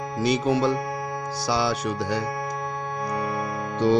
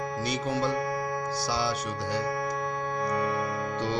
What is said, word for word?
नी कोमल सा शुद्ध है। तो